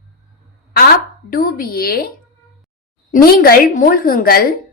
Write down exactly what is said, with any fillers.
आप डूबिए, நீங்கள் மூழ்குங்கள்.